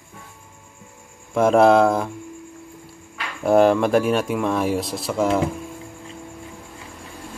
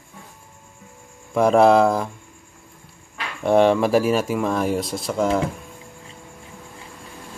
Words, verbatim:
para uh, madali nating maayos at saka